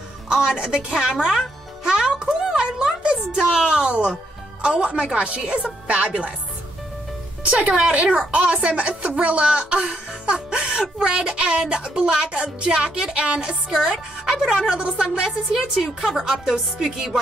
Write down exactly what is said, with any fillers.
on the camera. How cool, I love this doll. Oh my gosh, she is fabulous. Check her out in her awesome Thrilla red and black jacket and skirt. I put on her little sunglasses here to cover up those spooky